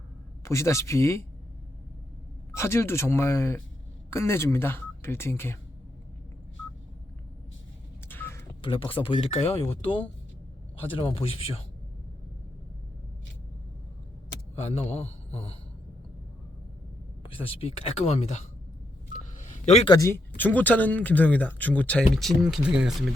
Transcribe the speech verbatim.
보시다시피 화질도 정말 끝내줍니다. 빌트인 캠. 블랙박스 한번 보여드릴까요? 이것도 화질 한번 보십시오. 왜 안 나와? 어. 보시다시피 깔끔합니다. 여기까지 중고차는 김성영이다. 중고차에 미친 김성영이었습니다.